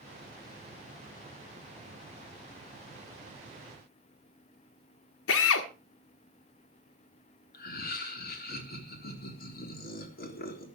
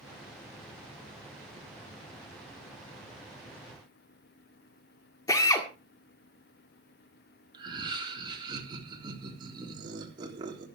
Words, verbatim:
(no speech)